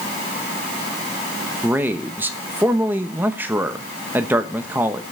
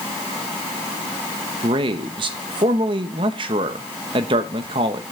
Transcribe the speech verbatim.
Graves, formerly lecturer at Dartmouth College.